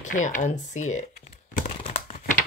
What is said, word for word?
Can't unsee it.